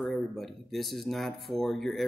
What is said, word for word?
for everybody. This is not for your